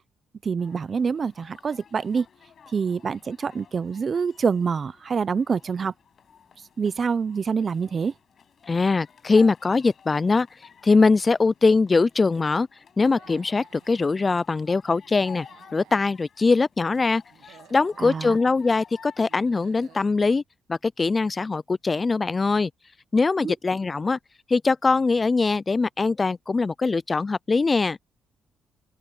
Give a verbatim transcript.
Thì mình bảo nhá, nếu mà chẳng hạn có dịch bệnh đi, thì bạn sẽ chọn, kiểu, giữ trường mở hay là đóng cửa trường học? S vì sao vì sao nên làm như thế? À, khi mà có dịch bệnh á, thì mình sẽ ưu tiên giữ trường mở nếu mà kiểm soát được cái rủi ro bằng đeo khẩu trang nè, rửa tay rồi chia lớp nhỏ ra. Đóng cửa À, trường lâu dài thì có thể ảnh hưởng đến tâm lý và cái kỹ năng xã hội của trẻ nữa bạn ơi. Nếu mà ừm, dịch lan rộng á, thì cho con nghỉ ở nhà để mà an toàn cũng là một cái lựa chọn hợp lý nè.